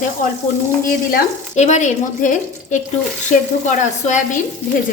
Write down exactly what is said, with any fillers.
অল্প নুন দিয়ে দিলাম। এবার এর মধ্যে একটু সেদ্ধ করা সয়াবিন ভেজে